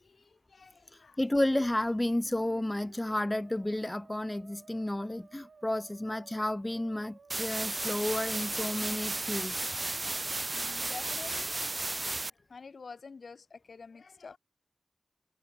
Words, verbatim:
It would have been so much harder to build upon existing knowledge process, much have been much uh, slower in so many fields. Definitely. And it wasn't just academic stuff.